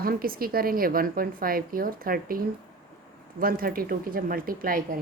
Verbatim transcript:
हम किसकी करेंगे वन पॉइंट फाइव की और थर्टीन वन थर्टी टू की जब मल्टीप्लाई करेंगे